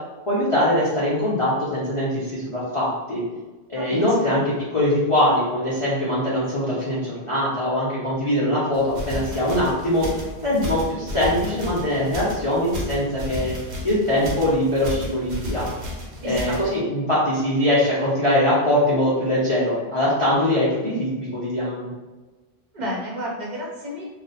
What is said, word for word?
può aiutare a restare in contatto senza sentirsi sopraffatti. Eh, inoltre Capisco. anche piccoli rituali, come ad esempio mandare un saluto a fine giornata o anche condividere una foto appena si ha un attimo, rendono più semplice mantenere relazioni senza che il tempo libero scivoli via. Eh, Capisco. così infatti si riesce a coltivare i rapporti in modo più leggero, adattandoli ai propri ritmi quotidiani. Bene, guarda, grazie mille.